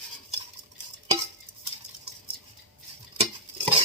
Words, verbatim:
(no speech)